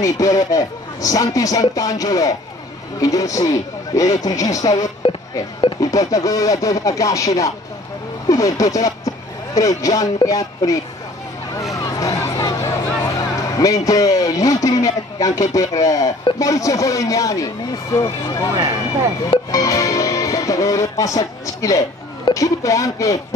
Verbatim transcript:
per Santi Sant'Angelo, Idrissi, l'elettricista, il portagola della Cascina, il Pietrate Gianni Antoni, mentre gli ultimi metri anche per Maurizio Colegnani, portagola del Passaccile, chiude anche